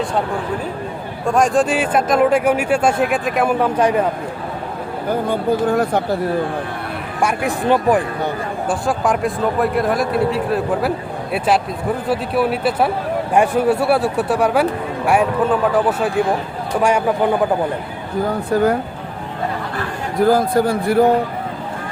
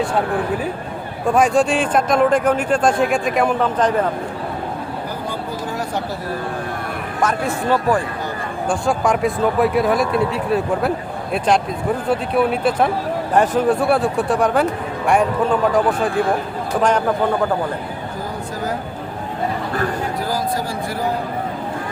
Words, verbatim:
সার গরুগুলি। তো ভাই যদি চারটা লোডে কেউ নিতে চায় সেক্ষেত্রে কেমন দাম চাইবেন আপনি? নব্বই করে হলে চারটা দিয়ে দেবেন। পার পিস নব্বই? দর্শক পার পিস নব্বই করে হলে তিনি বিক্রয় করবেন এই চার পিস গরু। যদি কেউ নিতে চান ভাইয়ের সঙ্গে যোগাযোগ করতে পারবেন। ভাইয়ের ফোন নম্বরটা অবশ্যই দিব। তো ভাই আপনার ফোন নম্বরটা বলেন। Zero one seven zero one seven zero